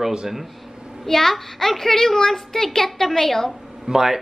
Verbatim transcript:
Frozen. Yeah, and Curdy wants to get the mail. My